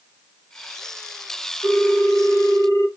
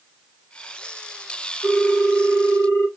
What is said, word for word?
(no speech)